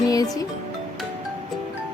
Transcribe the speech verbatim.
নিয়েছি।